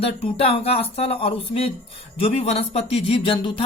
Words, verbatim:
टूटा होगा स्थल और उसमें जो भी वनस्पति जीव जंतु था